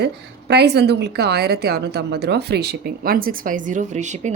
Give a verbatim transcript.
Price வந்து உங்களுக்கு ஆயிரத்தி அறுநூற்றி ஐம்பது ரூபா free shipping. One six five zero free shipping.